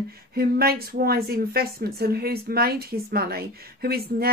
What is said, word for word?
who makes wise investments and who's made his money, who is now